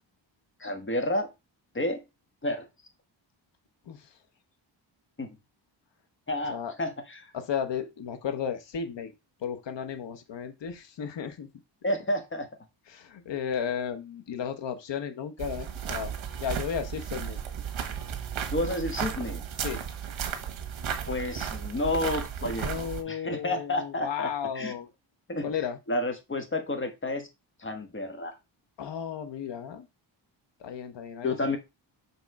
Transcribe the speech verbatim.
Canberra té Perth. Ah. O sea, o sea, de- me acuerdo de Sydney, por Buscando a Nemo, básicamente. Eh, y las otras opciones nunca. Ah, ya, yo voy a decir Sydney. ¿Tú vas a decir Sydney? Sí. Pues no fallé. Oh, wow. ¿Cuál era? La respuesta correcta es Canberra. Oh, mira. Está bien, está bien. Ahí Yo no sé. también